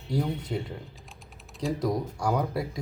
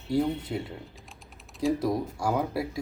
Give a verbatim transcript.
young children, কিন্তু আমার practice